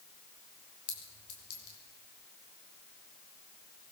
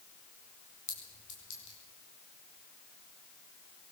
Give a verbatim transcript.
(no speech)